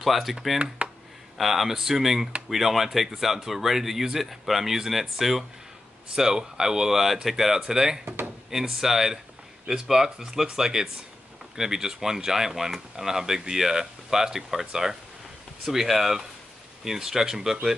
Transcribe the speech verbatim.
plastic bin. Uh, I'm assuming we don't want to take this out until we're ready to use it, but I'm using it so, so I will uh, take that out today. Inside this box, this looks like it's going to be just one giant one. I don't know how big the, uh, the plastic parts are. So we have the instruction booklet.